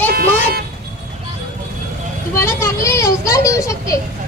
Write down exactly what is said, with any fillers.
तुम्हाला चांगले रोजगार देऊ शकते.